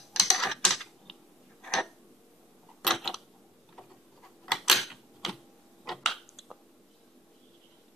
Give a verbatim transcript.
(no speech)